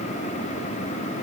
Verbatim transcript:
(no speech)